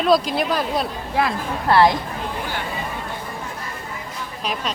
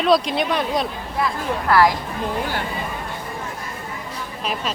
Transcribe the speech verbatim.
ลวกกินอยู่บ้านอ้วนย่านผู้ขายขายผัก